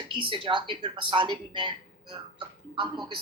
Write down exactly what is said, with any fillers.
की से जाके फिर मसाले भी मैं आंखों के